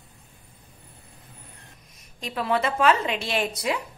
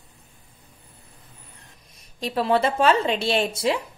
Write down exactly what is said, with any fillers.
இப்போ மொத பால் ரெடி ஆயிடுச்சு.